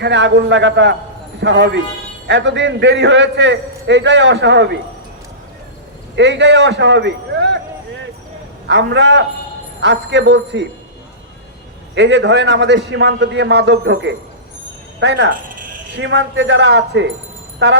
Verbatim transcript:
এখানে আগুন লাগাটা স্বাভাবিক, এতদিন দেরি হয়েছে এইটাই অস্বাভাবিক, এইটাই অস্বাভাবিক। আমরা আজকে বলছি এই যে ধরেন আমাদের সীমান্ত দিয়ে মাদক ঢোকে, তাই না? সীমান্তে যারা আছে তারা